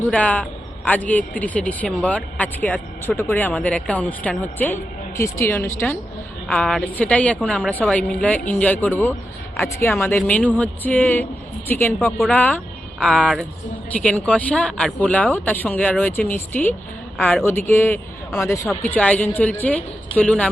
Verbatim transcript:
বন্ধুরা, আজকে একত্রিশে ডিসেম্বর। আজকে ছোট করে আমাদের একটা অনুষ্ঠান হচ্ছে, ফিস্টির অনুষ্ঠান, আর সেটাই এখন আমরা সবাই মিলে এনজয় করব। আজকে আমাদের মেনু হচ্ছে চিকেন পকোড়া আর চিকেন কষা আর পোলাও, তার সঙ্গে আর রয়েছে মিষ্টি, আর ওদিকে আমাদের সব কিছু আয়োজন চলছে। চলুন